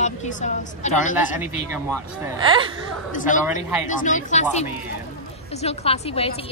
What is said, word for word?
Barbecue sauce. I don't, don't let any vegan watch this. They'll no, already hate on no me for what I'm eating. There's no classy way to eat